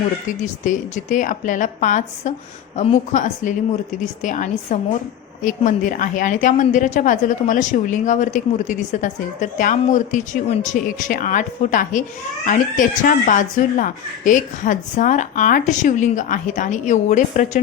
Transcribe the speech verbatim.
मूर्ती दिसते, जिथे आपल्याला पाच मुख असलेली मूर्ती दिसते आणि समोर एक मंदिर आहे आणि त्या मंदिराच्या बाजूला तुम्हाला शिवलिंगावरती एक मूर्ती दिसत असेल तर त्या मूर्तीची उंची एकशे आठ फूट आहे आणि त्याच्या बाजूला एक हजार आठ शिवलिंग आहेत आणि एवढे प्रचंड